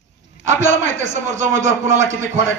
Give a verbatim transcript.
आपल्याला माहिती आहे समोरचा उमेदवार कुणाला किती खोड्या